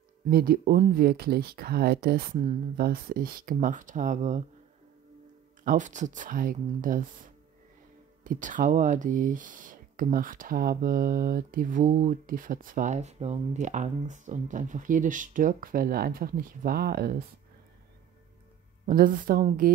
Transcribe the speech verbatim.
mir die Unwirklichkeit dessen, was ich gemacht habe, aufzuzeigen, dass die Trauer, die ich gemacht habe, die Wut, die Verzweiflung, die Angst und einfach jede Störquelle einfach nicht wahr ist. Und dass es darum geht,